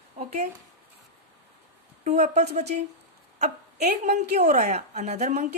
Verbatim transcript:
Okay, to apples बची। अब एक मंकी और आया, अनदर मंकी